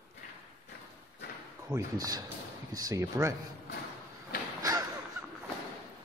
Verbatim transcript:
Oh, you can, you can see your breath.